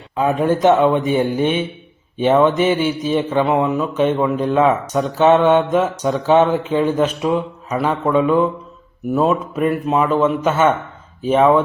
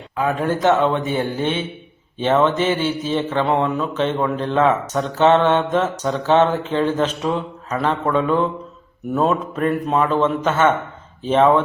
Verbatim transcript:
ಆಡಳಿತ ಅವಧಿಯಲ್ಲಿ ಯಾವುದೇ ರೀತಿಯ ಕ್ರಮವನ್ನು ಕೈಗೊಂಡಿಲ್ಲ. ಸರ್ಕಾರದ ಸರ್ಕಾರ ಕೇಳಿದಷ್ಟು ಹಣ ಕೊಡಲು ನೋಟ್ ಪ್ರಿಂಟ್ ಮಾಡುವಂತಹ ಯಾವುದೇ